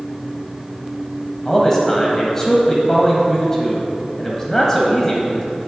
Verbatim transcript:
All this time they were swiftly falling through the tube, and it was not so easy because the